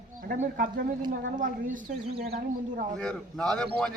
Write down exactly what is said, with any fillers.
అంటే మీరు కబ్జా మీద ఉన్నా కానీ వాళ్ళు రిజిస్ట్రేషన్ చేయడానికి ముందు రావాలి.